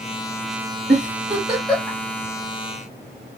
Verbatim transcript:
(no speech)